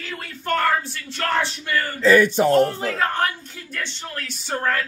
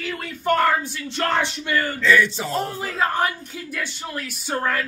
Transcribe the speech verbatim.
Kiwi Farms and Josh Moon. It's over. Only to unconditionally surrender.